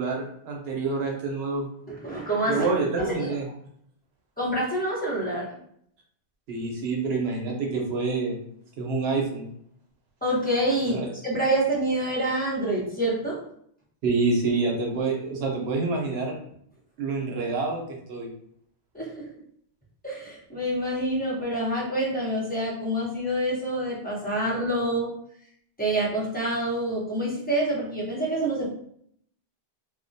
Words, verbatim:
celular anterior a este nuevo. ¿Cómo así? ¿Compraste un nuevo celular? Sí, sí, pero imagínate que fue que es un iPhone. Ok, ¿sabes? Siempre habías tenido era Android, ¿cierto? Sí, sí, ya te puedes, o sea, te puedes imaginar lo enredado que estoy. Me imagino, pero ajá, cuéntame, o sea, ¿cómo ha sido eso de pasarlo? ¿Te ha costado? ¿Cómo hiciste eso? Porque yo pensé que eso no se